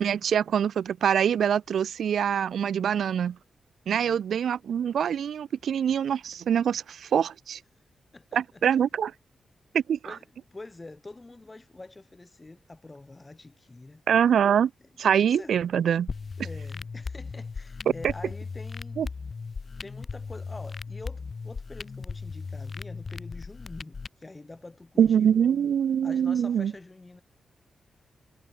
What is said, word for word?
Minha tia, quando foi pra Paraíba, ela trouxe a, uma de banana, né? Eu dei uma- um golinho pequenininho, nossa, negócio forte, pra nunca. Pois é, todo mundo vai, vai te oferecer a provar a tiquira. Aham. E Saí você, bêbada. é, é, aí tem, tem muita coisa. Ó, e outro, outro período que eu vou te indicar, vinha no período junino, que aí dá pra tu curtir o- as nossas Hum. festas juninas.